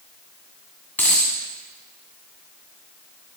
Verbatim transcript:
(no speech)